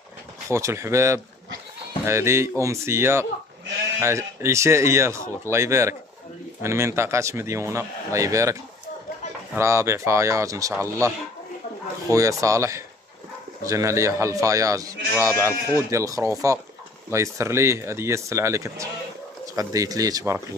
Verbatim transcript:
خوتو الحباب، هذه أمسية عشائية الخوت، الله يبارك، من منطقة مديونة، الله يبارك، رابع فاياج إن شاء الله. خويا صالح جانا ليه هالفاياج الرابع الخوت ديال الخروفة، الله يستر ليه. هذه هي السلعة اللي كتغديت ليه، تبارك الله.